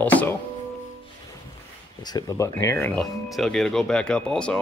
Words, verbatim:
also. Just hit the button here and the tailgate will go back up also.